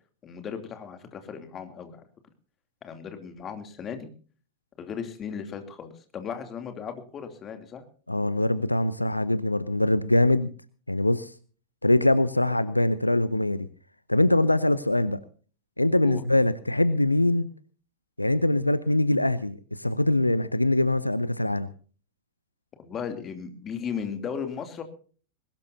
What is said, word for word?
والمدرب بتاعهم على فكره فارق معاهم قوي على فكره. يعني المدرب معاهم السنه دي غير السنين اللي فاتت خالص. انت ملاحظ ان هم بيلعبوا كوره السنه دي صح؟ اه المدرب بتاعهم الصراحه عاجبني برضه، مدرب جامد يعني. بص طريقه لعبه الصراحه عجباني، الطريقه الهجوميه دي. طب انت برضه عايز اسالك سؤال بقى، انت هو بالنسبه لك تحب مين؟ يعني انت بالنسبه لك مين يجي الاهلي؟ الصفقات اللي محتاجين نجيبها مثلا قبل كاس العالم. والله ال- بيجي من الدوري المصري.